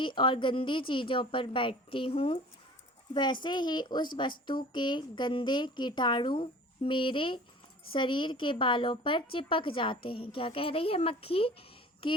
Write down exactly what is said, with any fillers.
और गंदी चीज़ों पर बैठती हूँ, वैसे ही उस वस्तु के गंदे कीटाणु मेरे शरीर के बालों पर चिपक जाते हैं। क्या कह रही है मक्खी?